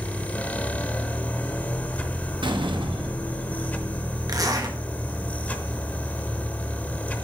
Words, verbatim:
(no speech)